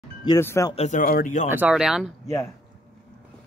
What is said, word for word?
You just felt as they're already on. It's already on? Yeah.